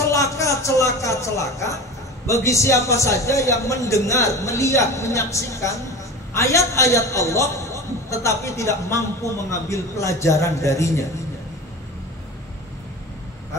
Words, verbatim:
celaka, celaka, celaka bagi siapa saja yang mendengar, melihat, menyaksikan ayat-ayat Allah tetapi tidak mampu mengambil pelajaran darinya.